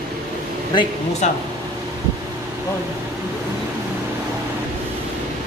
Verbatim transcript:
Rick, musang. Oh,